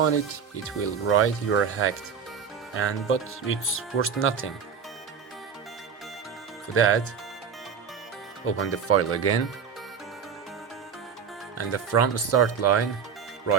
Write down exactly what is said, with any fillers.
on it, it will write you're hacked, and but it's worth nothing. For that, open the file again, and the from start line